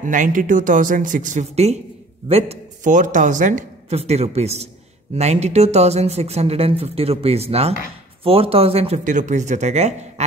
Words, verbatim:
ninety-two thousand six hundred fifty with four thousand fifty rupees. ninety-two thousand six hundred fifty rupees na four thousand fifty rupees jotege